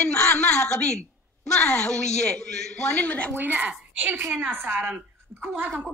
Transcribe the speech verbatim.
ما ما قبيل ما هوية وأنا مدحوينة حيل كنا صارن كم هالكم